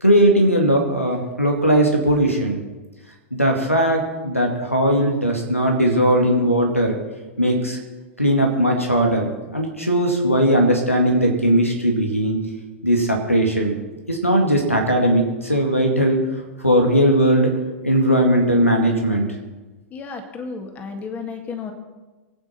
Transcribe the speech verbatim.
creating a lo- uh, localized pollution. The fact that oil does not dissolve in water makes cleanup much harder, and it shows why understanding the chemistry behind this separation is not just academic, it's a vital for real world environmental management. Yeah, true. And even I can